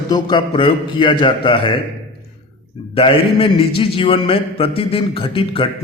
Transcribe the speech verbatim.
शब्दों का प्रयोग किया जाता है। डायरी में निजी जीवन में प्रतिदिन घटित घटना